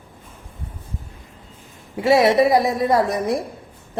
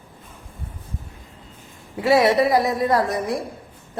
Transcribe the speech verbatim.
इकडे एअरटेल गॅलरीला आलोय मी.